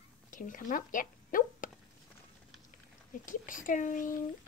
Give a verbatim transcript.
Can you come up? Yep. Nope. We keep stirring.